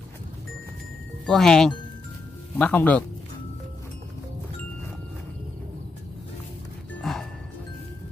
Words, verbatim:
Có hàng bắt không được.